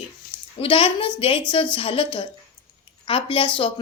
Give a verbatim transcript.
उदाहरणच द्यायचं झालं तर आपल्या स्वप्न